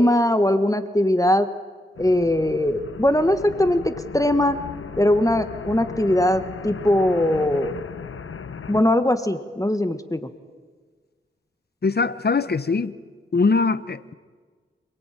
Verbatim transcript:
o alguna actividad, eh, bueno, no exactamente extrema, pero una, una actividad tipo, bueno, algo así, no sé si me explico. ¿Sabes que sí? Una, eh,